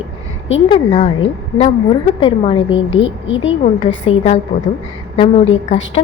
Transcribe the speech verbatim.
இந்த நாளில் நாம் முருகப்பெருமானை வேண்டி இதை ஒன்று செய்தால் போதும், நம்முடைய கஷ்டம்